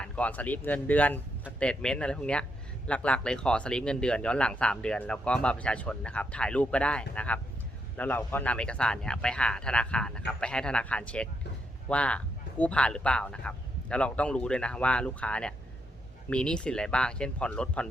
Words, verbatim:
ก่อนสลิปเงินเดือนสเตทเมนต์อะไรพวกเนี้ยหลักๆเลยขอสลิปเงินเดือนย้อนหลังสามเดือนแล้วก็บัตรประชาชนนะครับถ่ายรูปก็ได้นะครับแล้วเราก็นำเอกสารเนี่ยไปหาธนาคารนะครับไปให้ธนาคารเช็คว่ากู้ผ่านหรือเปล่านะครับแล้วเราต้องรู้ด้วยนะว่าลูกค้าเนี่ยมีหนี้สินอะไรบ้างเช่นผ่อนรถผ่อน